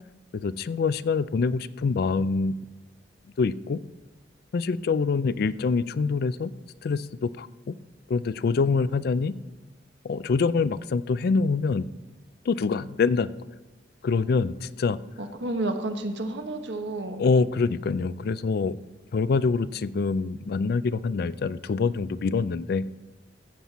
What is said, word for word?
그래서 친구와 시간을 보내고 싶은 마음도 있고 현실적으로는 일정이 충돌해서 스트레스도 받고 그런데 조정을 하자니 어 조정을 막상 또 해 놓으면 또 누가 안 된다는 거예요. 그러면 진짜 아 그러면 약간 진짜 화나죠. 어 그러니깐요. 그래서 결과적으로 지금 만나기로 한 날짜를 두 번 정도 미뤘는데